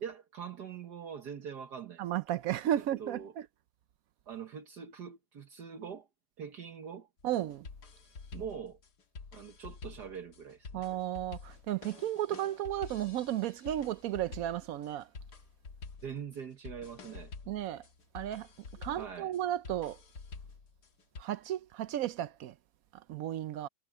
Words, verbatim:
いや、広東語全然わかんないであ、す。全く。えっと、あの、普通、ぷ普通語北京語うん。も、あの、ちょっと喋るぐらいですね。ああ、でも北京語と広東語だともう本当に別言語ってぐらい違いますもんね。全然違いますね。ねえ、あれ、広はい。東語だとはち、はちでしたっけあ母音が。